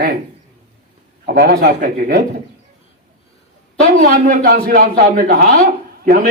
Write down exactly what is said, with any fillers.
बाबा साहब कह के गए थे। तब माननीय कांशीराम साहब ने कहा कि हमें